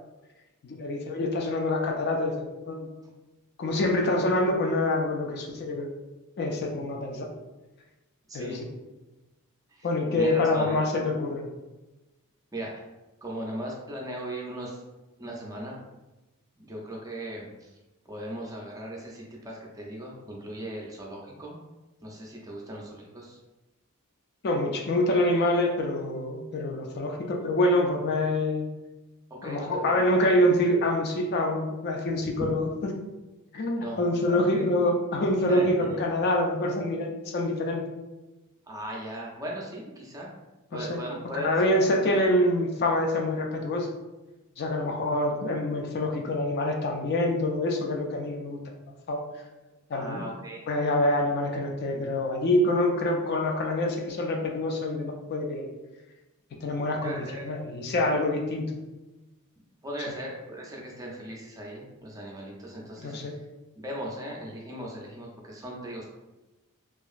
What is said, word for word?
Y le dice, oye, está sonando las cataratas. Como siempre están sonando, pues no es algo lo que sucede, eh, se ponga a pensar. Sí. sí. Bueno, ¿y qué para más se te ocurre? Mira, como nomás planeo ir unos, una semana, yo creo que podemos agarrar ese City Pass que te digo, incluye el zoológico. No sé si te gustan los zoológicos. No mucho, me gustan los animales, pero, pero los zoológicos, pero bueno, por ver... Okay. Como, a ver, nunca he ido a un, a un, a un, a un psicólogo, no. a un zoológico, a un zoológico en Canadá, a lo mejor son, son diferentes. Ah, ya, bueno, sí, quizá. No sé, los canadienses tienen fama de ser muy respetuosos. O sea que a lo mejor en el zoológico los animales también, todo eso, que es lo que a mí me gusta. Ah, okay. Puede haber animales que no estén, pero allí con, creo con los canadienses que son respetuosos y demás puede que, que tengan buenas condiciones y sea algo distinto. Podría ser, podría ser que estén felices ahí, los animalitos, entonces no sé. Vemos, ¿eh? elegimos, elegimos porque son, te digo,